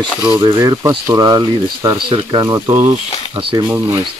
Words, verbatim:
Nuestro deber pastoral y de estar cercano a todos, hacemos nuestra